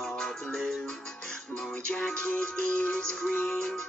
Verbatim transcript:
blue. My jacket is green.